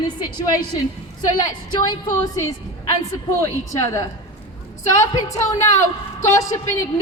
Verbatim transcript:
this situation, so let's join forces and support each other. So up until now, Gosh have been ignored.